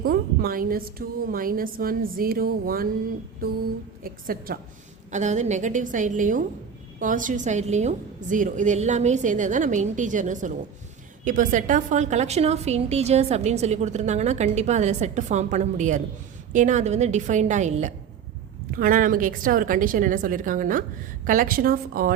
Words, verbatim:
Minus two minus one zero one two etcetera, அதாவது negative சைட்லேயும் positive சைட்லேயும் zero, இது எல்லாமே சேர்ந்தது தான் நம்ம இன்டீஜர்னு சொல்லுவோம். இப்போ set of all collection of integers அப்படின்னு சொல்லி கொடுத்துருந்தாங்கன்னா கண்டிப்பாக அதில் செட்டு ஃபார்ம் பண்ண முடியாது, ஏன்னா அது வந்து டிஃபைன்டாக இல்லை. ஆனால் நமக்கு எக்ஸ்ட்ரா ஒரு கண்டிஷன் என்ன சொல்லியிருக்காங்கன்னா, கலெக்ஷன் ஆஃப் ஆல்